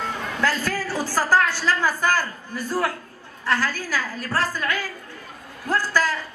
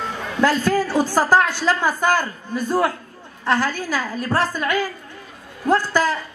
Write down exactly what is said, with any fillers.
ب ألفين وتسعطعش لما صار نزوح اهالينا اللي براس العين، وقتها